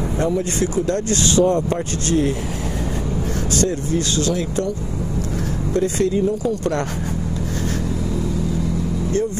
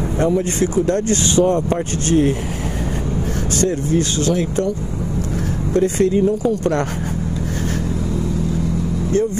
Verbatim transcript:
É uma dificuldade só a parte de serviços, né? Então preferi não comprar. Eu vi